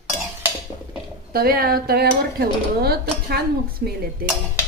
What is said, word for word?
तव्या तव्यावर ठेवलं तर छान मग स्मेल येते.